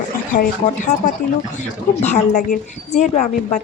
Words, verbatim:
এষাৰি কথা পাতিলোঁ খুব ভাল লাগিল যিহেতু আমি